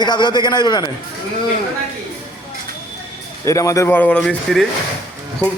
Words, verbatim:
কাজ করতে কেন আইব কেন? এটা আমাদের বড় বড় মিস্ত্রি, খুব